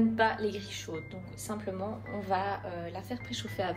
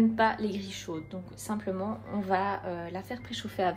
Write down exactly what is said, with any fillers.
Pas les grilles chaudes, donc simplement on va euh, la faire préchauffer avant.